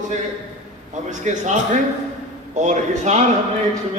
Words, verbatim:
से हम इसके साथ हैं और हिसार हमने एक